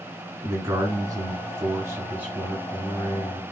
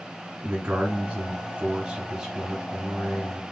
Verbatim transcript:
The gardens and forests of this wonderful moraine